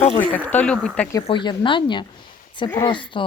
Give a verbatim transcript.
Пробуйте, хто любить таке поєднання, це просто